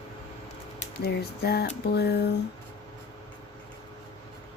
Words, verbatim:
There's that blue.